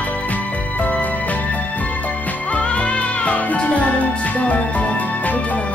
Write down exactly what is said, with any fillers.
Goedenavond, dames en heren. Goedenavond.